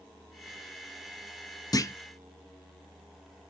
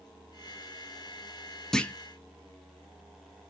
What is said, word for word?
(no speech)